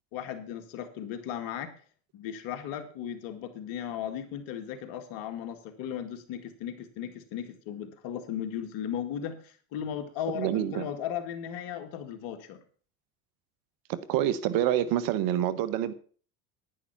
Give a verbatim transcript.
واحد انستراكتور بيطلع معاك بيشرح لك ويظبط الدنيا مع بعضيك، وانت بتذاكر اصلا على المنصه. كل ما تدوس نيكست نيكست نيكست نيكست وبتخلص الموديولز اللي موجوده، كل ما بتقرب كل ما بتقرب للنهايه وتاخد الفاوتشر. طب كويس. طب ايه رايك مثلا ان الموضوع ده نبدا